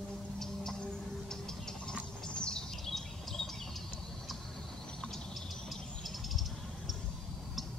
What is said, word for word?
(no speech)